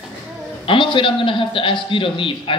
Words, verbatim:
I'm afraid I'm gonna have to ask you to leave. I